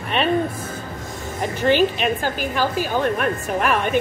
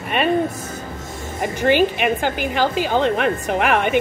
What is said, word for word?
and a drink and something healthy all at once. So wow, I think